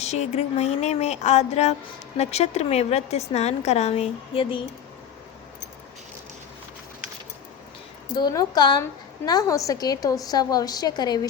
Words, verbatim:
शीघ्र महीने में आद्रा नक्षत्र में व्रत स्नान करावें। यदि दोनों काम न हो सके तो उत्सव अवश्य करें।